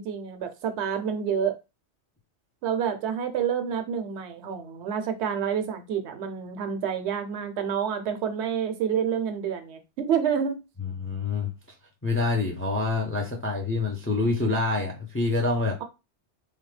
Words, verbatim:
ริงๆอ่ะแบบสตาร์ทมันเยอะแล้วแบบจะให้ไปเริ่มนับหนึ่งใหม่ของราชการรัฐวิสาหกิจอ่ะมันทำใจยากมากแต่น้องอ่ะเป็นคนไม่ซีเรียสเรื่องเงินเดือนไง อืมไม่ได้ดิเพราะว่าไลฟ์สไตล์พี่มันซูรุ่ยซูร่ายอ่ะพี่ก็ต้องแบบ